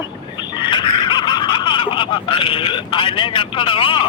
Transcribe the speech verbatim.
ఆయన చెప్తాడు